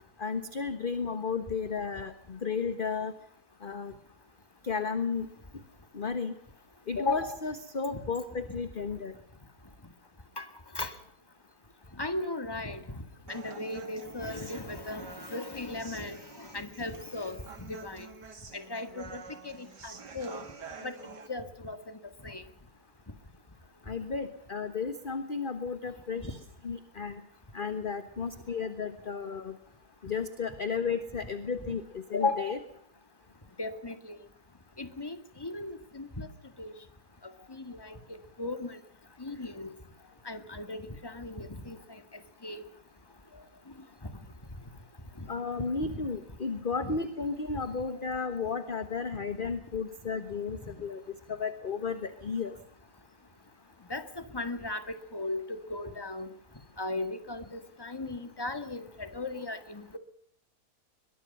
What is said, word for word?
and still dream about their uh, grilled uh, uh, calamari. It was uh, so perfectly tender. I know, right? And the way they serve it with a zesty lemon and herb sauce is divine. I tried to replicate it at home, but it just wasn't the same. I bet uh, there is something about a fresh sea air and the atmosphere that uh, just uh, elevates uh, everything, isn't there? Definitely. It makes even the simplest dish uh, feel like a gourmet experience. I'm already craving a seaside escape. Uh, me too. It got me thinking about uh, what other hidden foods uh, genes we have discovered over the years. That's a fun rabbit hole to go down. I recall this tiny Italian trattoria in